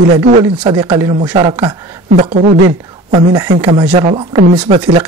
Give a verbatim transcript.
إلى دول صديقة للمشاركة بقروض ومنح كما جرى الأمر بالنسبة